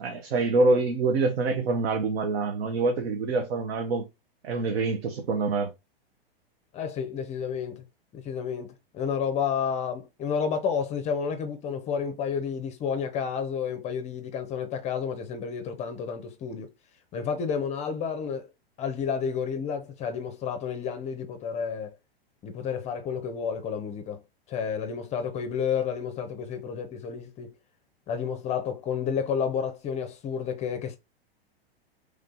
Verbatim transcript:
Eh, sai loro i Gorillaz non è che fanno un album all'anno, ogni volta che i Gorillaz fanno un album è un evento secondo me. Eh sì, decisamente, decisamente. È una roba, è una roba tosta, diciamo, non è che buttano fuori un paio di, di suoni a caso e un paio di, di canzonette a caso, ma c'è sempre dietro tanto tanto studio. Ma infatti Damon Albarn, al di là dei Gorillaz, cioè, ha dimostrato negli anni di poter, di poter fare quello che vuole con la musica. Cioè, l'ha dimostrato con i Blur, l'ha dimostrato con i suoi progetti solisti, l'ha dimostrato con delle collaborazioni assurde che, che